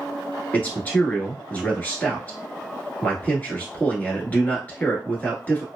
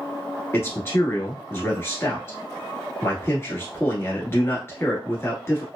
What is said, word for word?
Its material is rather stout. My pincers pulling at it do not tear it without difficulty.